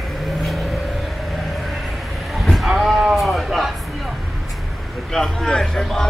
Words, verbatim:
Ah, da. Le cazzo.